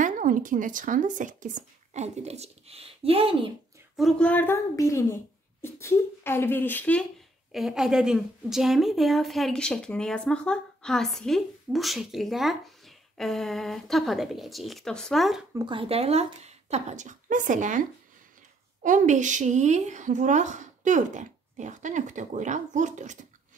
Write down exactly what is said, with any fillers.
on iki-dən çıxanda səkkiz əldə edəcəyik. Yəni, vuruqlardan birini iki əlverişli ədədin cəmi və ya fərqi şəklində yazmaqla hasili bu şəkildə e, tapa da biləcəyik. Dostlar, bu qaydayla tapacaq. Məsələn, on beşi vuraq dördə və yaxud da nöqtə qoyuraq, vur dörd.